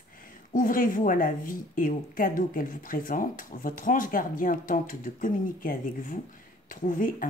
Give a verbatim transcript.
Ouvrez-vous à la vie et aux cadeaux qu'elle vous présente. Votre ange gardien tente de communiquer avec vous. Trouvez un